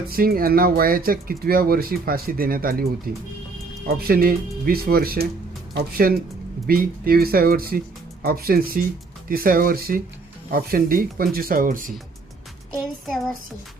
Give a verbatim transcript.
भगतसिंग यांना वयाच्या कितव्या वर्षी फाशी देण्यात आली होती? ऑप्शन ए वीस वर्षे, ऑप्शन बी तेविसाव्या वर्षी, ऑप्शन सी तिसाव्या वर्षी, ऑप्शन डी पंचवीसाव्या वर्षी. तेविसाव्या वर्षी.